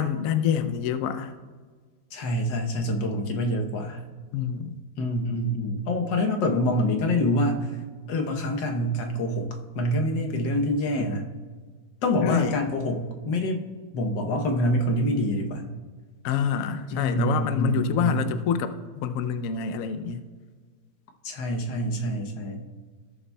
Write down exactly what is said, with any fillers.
ด้านแย่มันจะเยอะกว่าใช่ใช่ใช่ส่วนตัวผมคิดว่าเยอะกว่าอืมอืมอืมอืมโอ้พอได้มาเปิดมุมมองแบบนี้ก็ได้รู้ว่าเออบางครั้งการการโกหกมันก็ไม่ได้เป็นเรื่องที่แย่นะต้องบอกว่าการโกหกไม่ได้บ่งบอกว่าคนคนนั้นเป็นคนที่ไม่ดีดีกว่าอ่าใช่แต่ว่ามันมันอยู่ที่ว่าเราจะพูดกับคนคนหนึ่งยังไงอะไรอย่างเงี้ยใช่ใช่ใช่ใช่